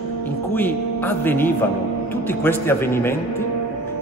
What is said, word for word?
in cui avvenivano tutti questi avvenimenti,